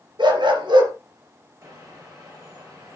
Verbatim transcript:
(no speech)